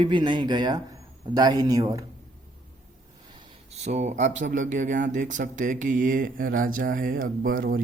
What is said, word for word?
भी नहीं गया दाहिनी ओर। सो so, आप सब लोग यहाँ देख सकते हैं कि ये राजा है अकबर और